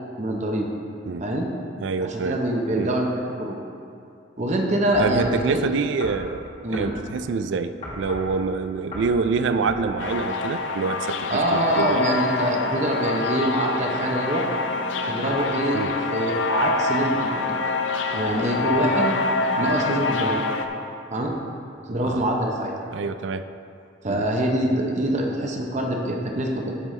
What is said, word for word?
منظّمين إمم. فاهم؟ أيوه عشان كده تمام. بي بيرجعوا إمم. لحتّة الخروج. وغير كده طيب هي يعني التكلفة دي آآ إمم. بتتحسب إزاي؟ لو م ليه ليها معادلة معيّنة أو كده، اللي هو حساب آه، تكلفة آه، آه، الخروجة؟ يعني أنت تضرب يعني إيه معدّل حاجة كده، تضربه إيه إمم. في عكس اللي أنت حاطّه، يعني إيه كل واحد ناقص كذا من التاني فاهم؟ تضربها في معدّل ساعتها. أيوه تمام. إمم. فهي دي ت دي ت بتحسب الكارد بكام، تكلفته كام.